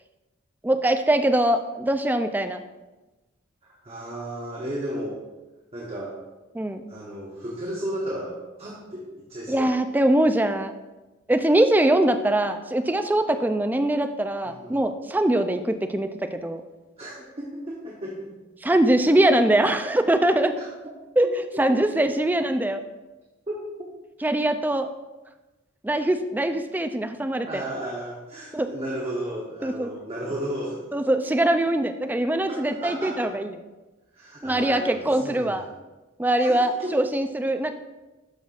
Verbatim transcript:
もう一回行きたいけど、どうしようみたいな。ああ、えー、でも、なんか、うん。あの、ふっかるそうだから、パッていっちゃいいそやーって思うじゃん。うちにじゅうよんだったら、うちが翔太くんの年齢だったう。うら、ん。もうさんびょうで行くって決めてたけど、さんじゅうシビアなんだよ。さんじゅっさいシビアなんだよ。キャリアとライフ、ライフステージに挟まれて。ああ、なるほど。そうそう。あの、なるほど。そうそう。しがらみ多いんだよ。だから今のうち絶対言っといた方がいいよ。周りはああ、やっぱ結婚するわ。そうなんだ。周りは昇進する。な